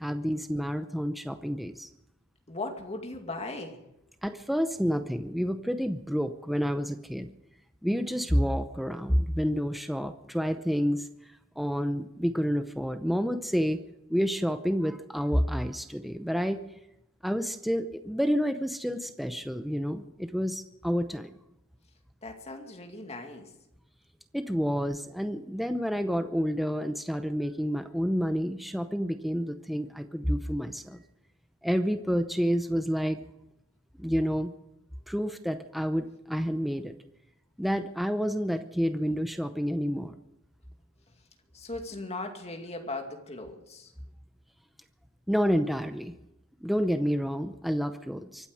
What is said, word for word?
have these marathon shopping days. What would you buy? At first, nothing. We were pretty broke when I was a kid. We would just walk around, window shop, try things on we couldn't afford. Mom would say we are shopping with our eyes today, but I, I was still, but you know, it was still special. You know, it was our time. That sounds really nice. It was, and then when I got older and started making my own money, shopping became the thing I could do for myself. Every purchase was like, you know, proof that I would I had made it. That I wasn't that kid window shopping anymore. So it's not really about the clothes. Not entirely. Don't get me wrong, I love clothes.